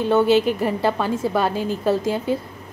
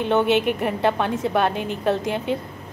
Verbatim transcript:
लोग एक एक घंटा पानी से बाहर नहीं निकलते हैं, फिर